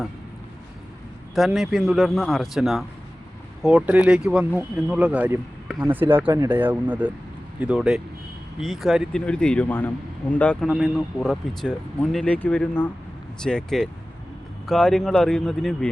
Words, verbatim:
തന്നെ പിന്തുടർന്ന അർച്ചന ഹോട്ടലിലേക്ക് വന്നു എന്നുള്ള കാര്യം മനസ്സിലാക്കാനിടയാകുന്നത് ഇതോടെ ഈ കാര്യത്തിനൊരു തീരുമാനം ഉണ്ടാക്കണമെന്ന് ഉറപ്പിച്ച് മുന്നിലേക്ക് വരുന്ന ജെ കെ കാര്യങ്ങൾ അറിയുന്നതിന് വേണ്ടി